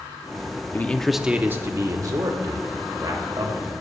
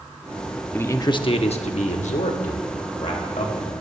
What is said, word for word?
To be interested is to be absorbed in, wrapped up in.